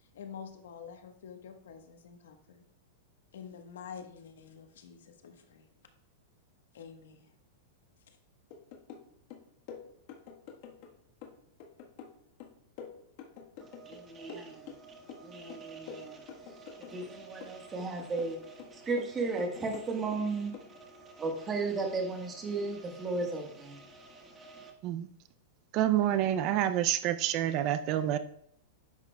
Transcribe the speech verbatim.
And most of all, let her feel your presence and comfort. In the mighty name of Jesus, we pray. Amen. Amen. Amen. If there's anyone else that has a scripture, a testimony, or prayer that they want to share, the floor is open. Good morning. I have a scripture that I feel led